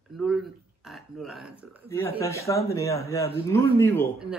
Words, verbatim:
nul, nul, ja, daar staan er, ja, ja, de nul niveau.